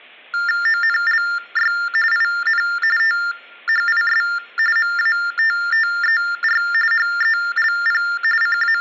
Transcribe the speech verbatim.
(no speech)